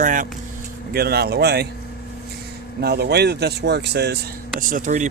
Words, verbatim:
Wrap, get it out of the way. Now the way that this works is, this is a three D